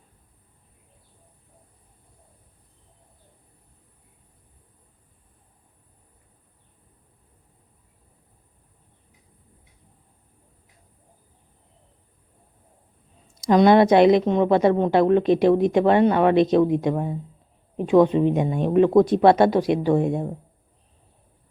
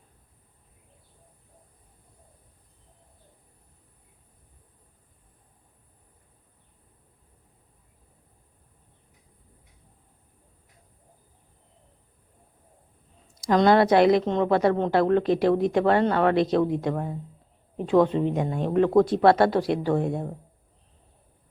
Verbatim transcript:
আপনারা চাইলে কুমড়ো পাতার মোটাগুলো কেটেও দিতে পারেন, আবার রেখেও দিতে পারেন, কিছু অসুবিধা নাই। এগুলো কচি পাতা তো সেদ্ধ হয়ে যাবে।